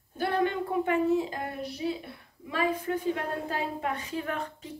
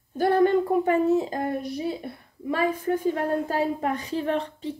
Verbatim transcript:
De la même compagnie, euh, j'ai My Fluffy Valentine par River Peak